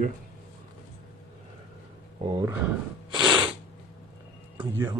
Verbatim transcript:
और ये